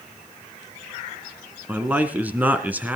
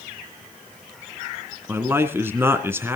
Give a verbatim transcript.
My life is not as happy.